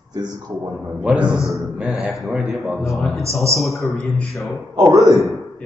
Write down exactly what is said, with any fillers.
Physical one hundred. What is this? Man, I have no idea about this. No, one. It's also a Korean show. Oh, really?